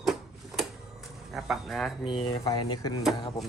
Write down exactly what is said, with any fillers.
หน้าปัดนะมีไฟอันนี้ขึ้นนะครับผม